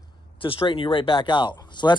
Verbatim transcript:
to straighten you right back out. So that's